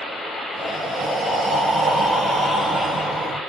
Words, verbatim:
(no speech)